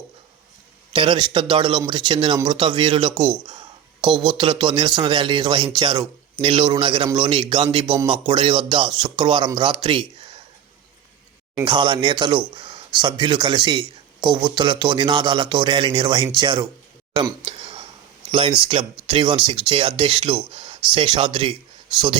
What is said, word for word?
Terrorist దాడిలో మృతి చెందిన మృత వీరులకు కొవ్వొత్తులతో నిరసన ర్యాలీ నిర్వహించారు. నెల్లూరు నగరంలోని గాంధీ బొమ్మ కూడలి వద్ద శుక్రవారం రాత్రి సంఘాల నేతలు సభ్యులు కలిసి కొవ్వొత్తులతో నినాదాలతో ర్యాలీ నిర్వహించారు. Lions club three one six జే అధ్యక్షులు శేషాద్రి సుధీర్